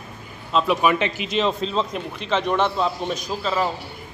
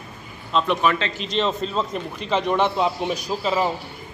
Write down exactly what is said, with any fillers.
आप लोग कांटेक्ट कीजिए और फिल वक्त ये मुखरी का जोड़ा तो आपको मैं शो कर रहा हूँ।